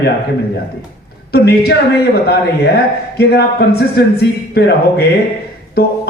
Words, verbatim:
आके मिल जाती। तो नेचर हमें ये बता रही है कि अगर आप कंसिस्टेंसी पे रहोगे तो